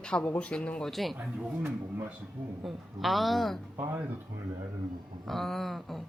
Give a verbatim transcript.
다 먹을 수 있는 거지? 아니 요거는 못 마시고 응. 아 바에도 돈을 내야 되는 거고 아 어.